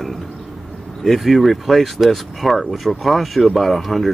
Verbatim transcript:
If you replace this part, which will cost you about a hundred